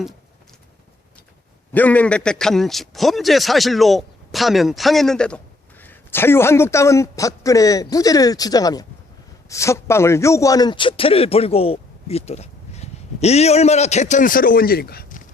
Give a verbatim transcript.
명명백백한 범죄 사실로 파면당했는데도 자유한국당은 박근혜의 무죄를 주장하며 석방을 요구하는 추태를 벌이고 있도다. 이 얼마나 개탄스러운 일인가.